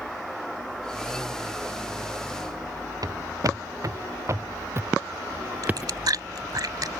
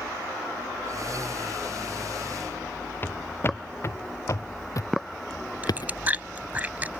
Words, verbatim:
(no speech)